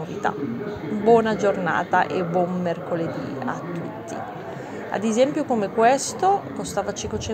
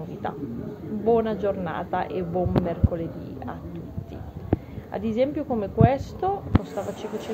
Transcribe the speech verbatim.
novità. Buona giornata e buon mercoledì a tutti. Ad esempio come questo costava cinquecento